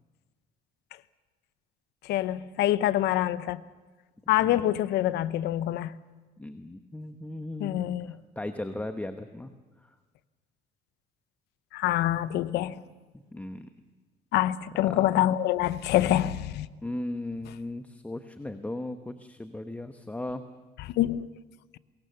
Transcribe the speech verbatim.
चलो सही था तुम्हारा आंसर। आगे पूछो फिर बताती हूँ तुमको मैं। टाई चल रहा है भी, याद रखना। हाँ ठीक है, आज तो तुमको बताऊंगी मैं अच्छे से। सोचने दो कुछ बढ़िया सा।